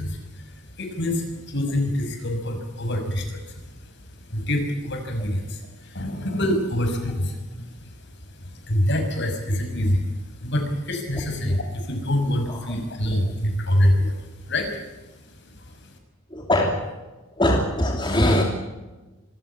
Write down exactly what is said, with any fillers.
It means choosing discomfort over distraction, depth over convenience, people over screens. And that choice isn't easy, but it's necessary if you don't want to feel alone in a crowded world, right?